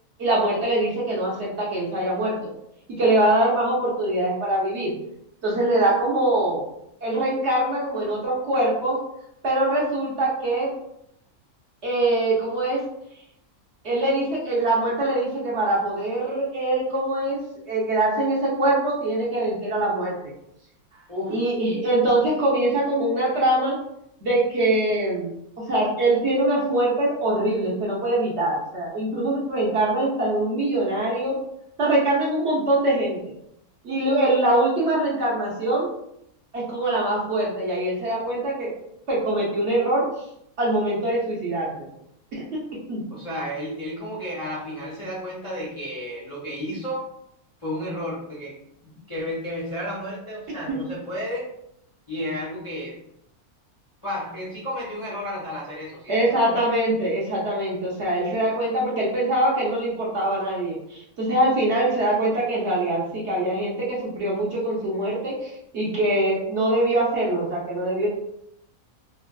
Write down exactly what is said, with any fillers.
y la muerte le dice que no acepta que él se haya muerto y que le va a dar más oportunidades para vivir. Entonces le da como, él reencarna como en otros cuerpos, pero resulta que, eh, ¿cómo es? Él le dice que la muerte le dice que para poder él, ¿cómo es? Eh, quedarse en ese cuerpo tiene que vencer a la muerte. Y, y entonces comienza como una trama de que, o sea, él tiene unas muertes horribles que no puede evitar. O sea, incluso reencarna hasta en un millonario, o sea, reencarna en un montón de gente. Y en la última reencarnación es como la más fuerte, y ahí él se da cuenta que pues, cometió un error al momento de suicidarse. O sea, él, él como que a la final se da cuenta de que lo que hizo fue un error, de que, que, que vencer a la muerte, o sea, no se puede, y es algo que, pa, que sí cometió un error al, al hacer eso. ¿Sí? Exactamente, exactamente, o sea, él se da cuenta porque él pensaba que no le importaba a nadie, entonces al final se da cuenta que en realidad sí, que había gente que sufrió mucho con su muerte y que no debió hacerlo, o sea, que no debió